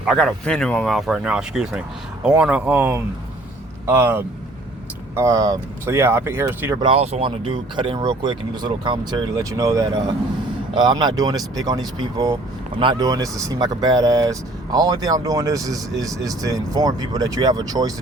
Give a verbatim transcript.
I got a pin in my mouth right now, excuse me. I wanna, um, uh, uh, so yeah, I picked Harris Teeter, but I also wanna do, cut in real quick and do this little commentary to let you know that, uh, uh, I'm not doing this to pick on these people. I'm not doing this to seem like a badass. The only thing I'm doing this is, is, is to inform people that you have a choice to